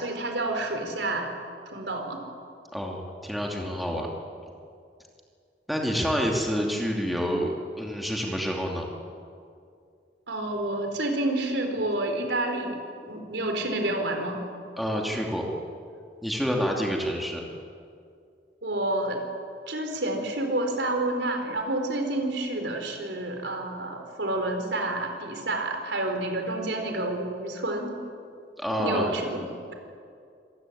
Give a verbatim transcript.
所以它叫水下通道嘛。哦，听上去很好玩。那你上一次去旅游，嗯，是什么时候呢？呃，我最近去过意大利，你你有去那边玩吗？呃，去过。你去了哪几个城市？我之前去过萨沃纳，然后最近去的是呃佛罗伦萨、比萨，还有那个中间那个乌渔村，你有啊，去过吗？